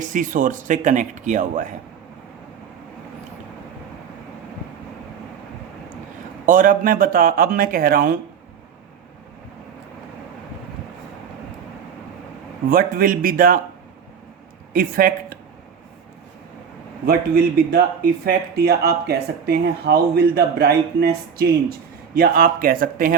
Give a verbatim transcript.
सी source से connect किया हुआ है। और अब मैं बता अब मैं कह रहा हूं what will be the effect what will be the effect या आप कह सकते हैं how will the brightness change, या आप कह सकते हैं